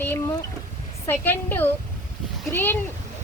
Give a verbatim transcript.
Team. Second green